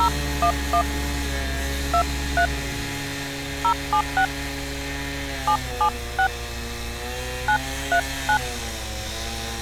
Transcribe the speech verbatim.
(no speech)